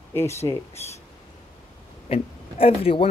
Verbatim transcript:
A six. And every one